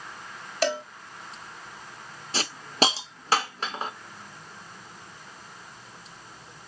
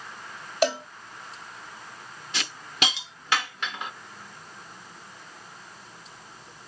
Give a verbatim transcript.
(no speech)